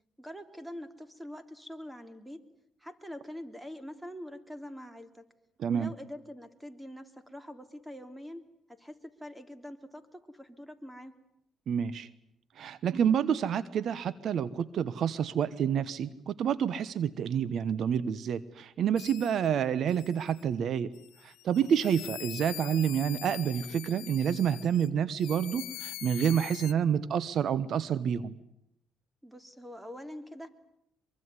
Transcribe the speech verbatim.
جرب كده إنك تفصل وقت الشغل عن البيت، حتى لو كانت دقايق مثلا مركزة مع عيلتك. ولو تمام. قدرت إنك تدي لنفسك راحة بسيطة يوميا هتحس بفرق جدا في طاقتك وفي حضورك معاهم. ماشي. لكن برضه ساعات كده حتى لو كنت باخصّص وقت لنفسي، كنت برضه باحس بالتأنيب يعني الضمير بالذات، إني باسيب بقى العيلة كده حتى لدقايق. طب أنتِ شايفة إزاي أتعلّم يعني أقبل الفكرة إني لازم أهتم بنفسي برضه من غير ما أحس إن أنا متأثّر أو متأثّر بيهم؟ بص هو أولا كده